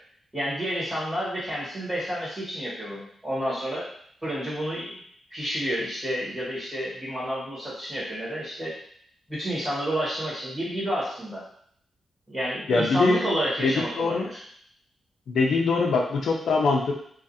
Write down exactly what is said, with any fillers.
Yani diğer insanlar da kendisinin beslenmesi için yapıyor bunu. Ondan sonra fırıncı bunu pişiriyor işte ya da işte bir manav bunu satışını yapıyor. Neden? İşte bütün insanlara ulaştırmak için gibi gibi aslında. Yani ya insanlık olarak yaşamak olabilir. Dediğin doğru bak, bu çok daha mantık.